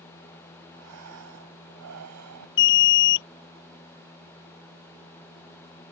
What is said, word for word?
(no speech)